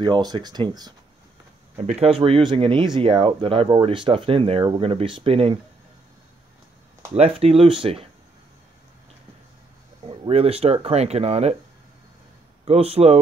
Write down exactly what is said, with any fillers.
the all sixteenths. And because we're using an easy out that I've already stuffed in there, we're going to be spinning lefty-loosey. Really start cranking on it. Go slow.